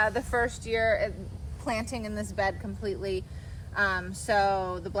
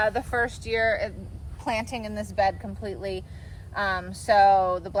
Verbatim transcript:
Uh, the first year it, planting in this bed completely. Um, so the